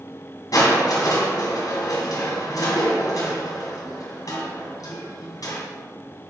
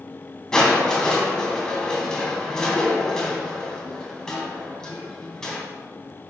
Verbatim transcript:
(no speech)